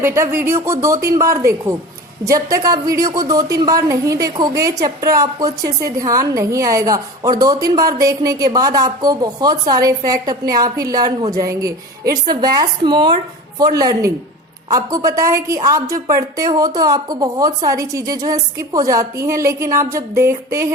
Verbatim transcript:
बेटा वीडियो को दो तीन बार देखो। जब तक आप वीडियो को दो तीन बार नहीं देखोगे चैप्टर आपको अच्छे से ध्यान नहीं आएगा, और दो तीन बार देखने के बाद आपको बहुत सारे फैक्ट अपने आप ही लर्न हो जाएंगे। It's a best mode for learning. आपको पता है कि आप जब पढ़ते हो तो आपको बहुत सारी चीजें जो है स्किप हो जाती हैं, लेकिन आप जब देखते हैं